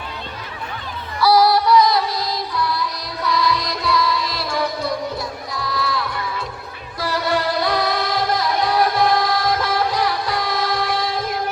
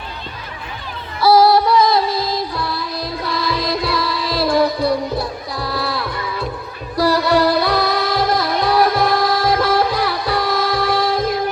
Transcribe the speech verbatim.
โอเมื่อมีไฟไฟไฟลูกคุณจับตาโกโก